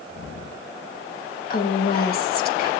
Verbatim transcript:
a west